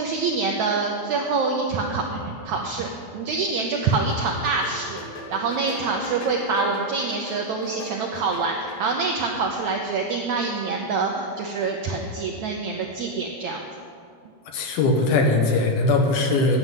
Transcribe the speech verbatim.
就是一年的最后一场考考试，我们就一年就考一场大试，然后那一场是会把我们这一年学的东西全都考完，然后那一场考试来决定那一年的就是成绩，那一年的绩点这样子。其实我不太理解，难道不是